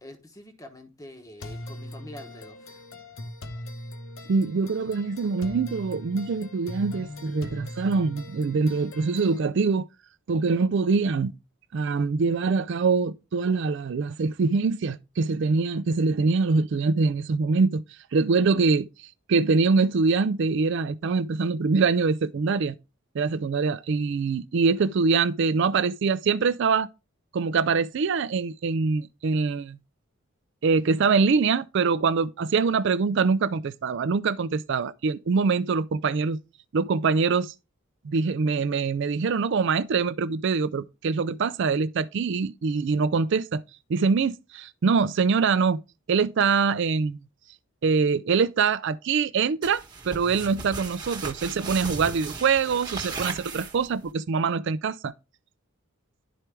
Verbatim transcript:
específicamente con mi familia alrededor. Sí, yo creo que en ese momento muchos estudiantes se retrasaron dentro del proceso educativo porque no podían um, llevar a cabo todas la, la, las exigencias que se, tenían, que se le tenían a los estudiantes en esos momentos. Recuerdo que, que tenía un estudiante y era, estaban empezando el primer año de secundaria, de la secundaria, y, y este estudiante no aparecía, siempre estaba como que aparecía en, en, en eh, que estaba en línea, pero cuando hacías una pregunta nunca contestaba, nunca contestaba. Y en un momento los compañeros, los compañeros dije, me, me, me dijeron, ¿no? Como maestra, yo me preocupé, digo, ¿pero qué es lo que pasa? Él está aquí y, y no contesta. Dice, Miss, no, señora, no, él está, en, eh, él está aquí, entra, pero él no está con nosotros. Él se pone a jugar videojuegos o se pone a hacer otras cosas porque su mamá no está en casa.